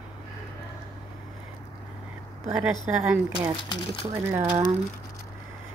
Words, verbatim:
Para saan kaya ito? Hindi ko alam.